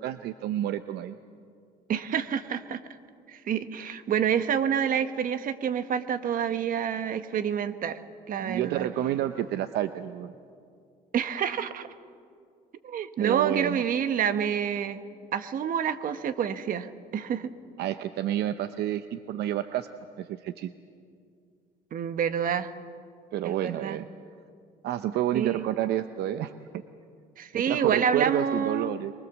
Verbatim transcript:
Casi to muerito ahí. Sí, bueno, esa es una de las experiencias que me falta todavía experimentar, la Yo te verdad. recomiendo que te la saltes, weón. Pero No, quiero bueno. vivirla, me asumo las consecuencias. Ah, es que también yo me pasé de gil por no llevar casco, ese es el chiste. Mm, ¿Verdad? Pero Es bueno, verdad. eh. Ah, se fue bonito Sí. recordar esto, ¿eh? Me Sí, trajo igual recuerdos y hablamos, dolores.